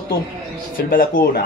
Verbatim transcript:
في البلكونه